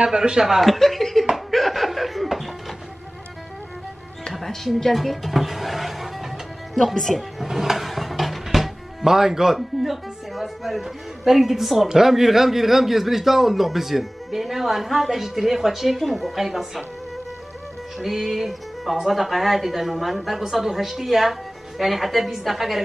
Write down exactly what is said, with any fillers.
برو شباب خبر شنو جلدي نقبس يد Mein Gott. Noch ein bisschen was, weil geht es runter. Rahm geht, Rahm geht, Rahm geht, jetzt bin ich da und noch ein bisschen. بنوان هذا جتري خو شكل مو قريب صار. شلي بعض دقائق هذه ده نومان ده قصده هشتية يعني حتى بيس دقائق